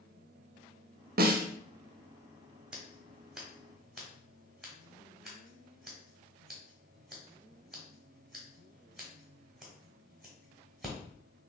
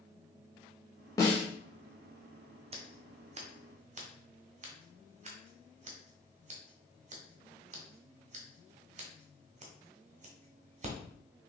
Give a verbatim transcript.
(no speech)